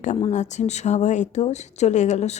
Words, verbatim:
কেমন আছেন সবাই? তো চলে গেল